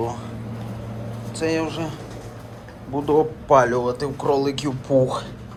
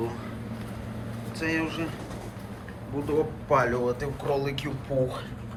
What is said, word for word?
Це я вже буду обпалювати в кроликів пух.